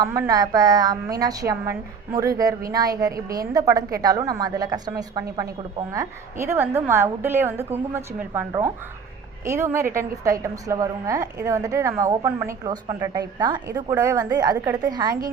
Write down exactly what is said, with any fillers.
அம்மன் இப்போ மீனாட்சி அம்மன், முருகர், விநாயகர் இப்படி எந்த படம் கேட்டாலும் நம்ம அதில் கஸ்டமைஸ் பண்ணி பண்ணி கொடுப்போங்க. இது வந்து ம உட்டிலே வந்து குங்குமச்சிமிழ் பண்ணுறோம். இதுவுமே ரிட்டன் கிஃப்ட் ஐட்டம்ஸில் வருங்க. இதை வந்துட்டு நம்ம ஓப்பன் பண்ணி க்ளோஸ் பண்ணுற டைப் தான். இது கூடவே வந்து அதுக்கடுத்து ஹேங்கிங்